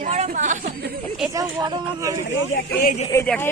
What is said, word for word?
বড় মা, এটা বড় মা। এই যে এই যে